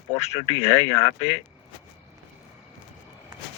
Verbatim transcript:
opportunity है यहाँ पे